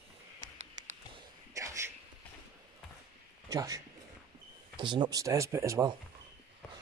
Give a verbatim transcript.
Josh. Josh. There's an upstairs bit as well.